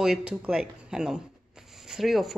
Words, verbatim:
it took like, I don't know, three or four